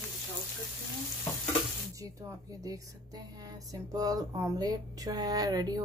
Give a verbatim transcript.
Out करती हूँ जी। तो आप ये देख सकते हैं सिंपल ऑमलेट जो है रेडी हो